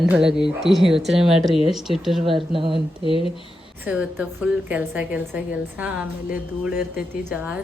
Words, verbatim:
ಒಳಗೈತಿ, ಯೋಚನೆ ಮಾಡ್ರಿ ಎಷ್ಟು ಇಟ್ಟಿರ್ಬಾರ್ದು ನಾವು ಅಂತೇಳಿ. ಸೊ ಇವತ್ತು ಫುಲ್ ಕೆಲಸ ಕೆಲಸ ಕೆಲಸ ಆಮೇಲೆ ಧೂಳು ಇರ್ತೈತಿ ಜಾಸ್ತಿ.